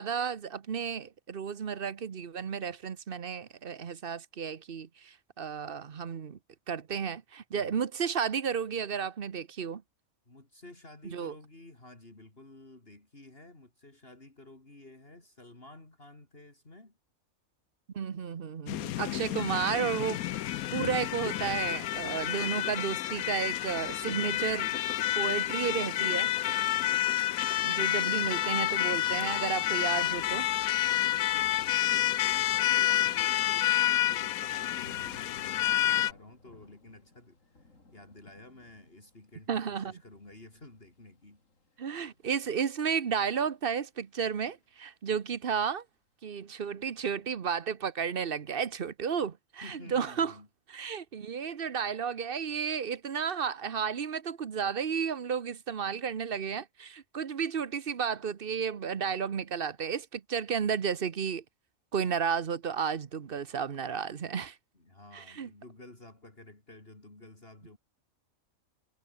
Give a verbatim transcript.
ज़्यादा ज अपने रोज़मर्रा के जीवन में रेफ़रेंस मैंने अ, एहसास किया है कि अ, हम करते हैं। ज मुझसे शादी करोगी अगर आपने देखी हो, मुझसे शादी जो करोगी, हाँ जी बिल्कुल देखी है। मुझसे शादी करोगी ये है, सलमान खान थे इसमें। हुँ, हुँ, हुँ, हुँ। अक्षय कुमार और वो पूरा एक वो होता है अ, दोनों का दोस्ती का एक सिग्नेचर पोएट्री रहती है, जो जब भी मिलते हैं तो बोलते हैं, अगर आपको याद हो तो। नहीं गा पा रहा हूँ तो, लेकिन अच्छा दि- याद दिलाया। मैं इस वीकेंड पे कोशिश करूंगा ये फिल्म देखने की। इस इसमें एक डायलॉग था इस पिक्चर में, जो कि था कि छोटी छोटी बातें पकड़ने लग गया है छोटू। तो ये जो डायलॉग है ये इतना हा, हाल ही में तो कुछ ज्यादा ही हम लोग इस्तेमाल करने लगे हैं। कुछ भी छोटी सी बात होती है ये डायलॉग निकल आते हैं इस पिक्चर के अंदर, जैसे कि कोई नाराज हो तो आज दुग्गल साहब नाराज हैं। हाँ, कि दुग्गल साहब का कैरेक्टर, जो दुग्गल साहब जो